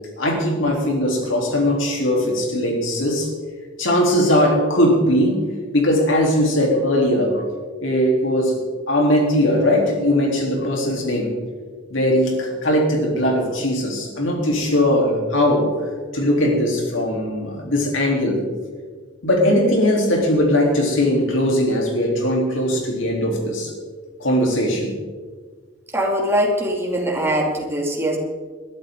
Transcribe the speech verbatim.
I keep my fingers crossed. I'm not sure if it still exists. Chances are it could be because, as you said earlier, it was Ametia, right? You mentioned the person's name where he c- collected the blood of Jesus. I'm not too sure how to look at this from uh, this angle. But anything else that you would like to say in closing as we are drawing close to the end of this conversation? I would like to even add to this, yes,